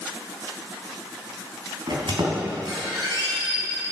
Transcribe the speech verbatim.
(no speech)